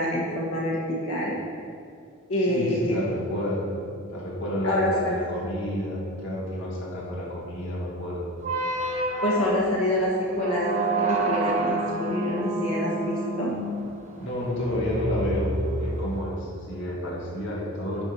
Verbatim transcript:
en forma vertical, Sí, sí, te eh recuerda, te recuerda lo ahora de la sal comida, claro, que iban sacando la comida, me acuerdo. pues ahora ha salido la secuela de esta película y ya está disponible, no sé si ya la has visto. No, todavía no la veo. Eh, ¿cómo es? ¿Así de parecida la historia?